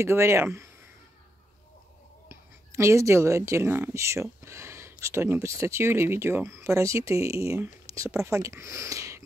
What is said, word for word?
Говоря, я сделаю отдельно еще что-нибудь, статью или видео, паразиты и сапрофаги.